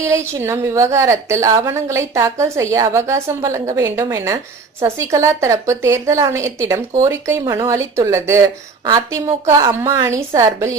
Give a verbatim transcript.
இலை சின்னம் விவகாரத்தில் ஆவணங்களை தாக்கல் செய்ய அவகாசம் வழங்க வேண்டும் என சசிகலா தரப்பு தேர்தல் ஆணையத்திடம் கோரிக்கை மனு அளித்துள்ளது. அதிமுக அம்மா அணி சார்பில்